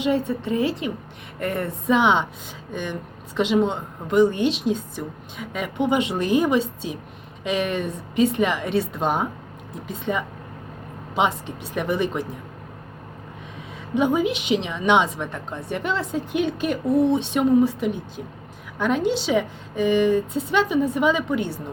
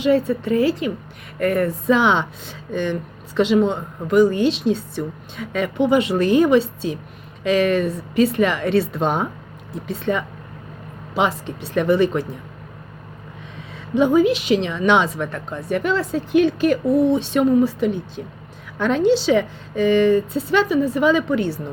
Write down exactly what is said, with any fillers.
вважається третім за, скажімо, величністю, по важливості після Різдва і після Пасхи, після Великодня. Благовіщення, назва така, з'явилася тільки у сьомому столітті. А раніше це свято називали по-різному.